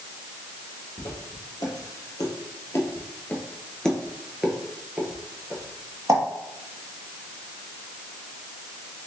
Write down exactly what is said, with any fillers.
(no speech)